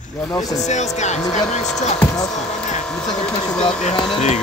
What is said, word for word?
Yo, Nelson. He's a sales guy. He's got a nice truck. Nelson, let me take a picture without their hand in it.